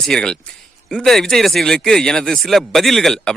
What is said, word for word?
ரசிகர்கள், இந்த விஜய் ரசிகர்களுக்கு எனது சில பதில்கள்